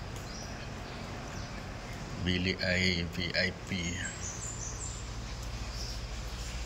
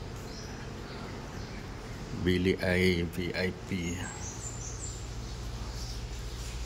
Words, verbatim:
Bilik air V I P.